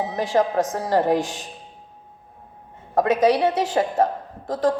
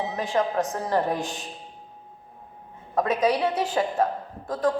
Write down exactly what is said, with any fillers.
હંમેશા પ્રસન્ન રહીશ. આપણે કહી નથી શકતા તો તો